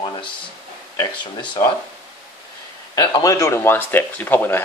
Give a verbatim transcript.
minus x from this side. And I'm going to do it in one step because you probably know how